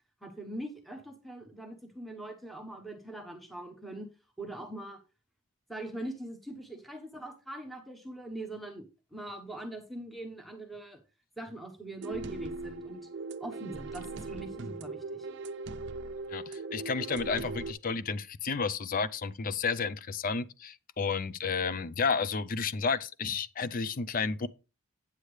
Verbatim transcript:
Hat für mich öfters damit zu tun, wenn Leute auch mal über den Tellerrand schauen können oder auch mal, sage ich mal, nicht dieses typische, ich reise jetzt nach Australien nach der Schule, nee, sondern mal woanders hingehen, andere Sachen ausprobieren, neugierig sind und offen sind. Das ist für mich super wichtig. Ja, ich kann mich damit einfach wirklich doll identifizieren, was du sagst, und finde das sehr, sehr interessant. Und ähm, ja, also wie du schon sagst, ich hätte dich einen kleinen Bogen